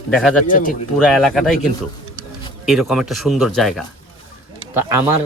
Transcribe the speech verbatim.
দেখা যাচ্ছে ঠিক পুরো এলাকাটাই কিন্তু এরকম একটা সুন্দর জায়গা। তা আমার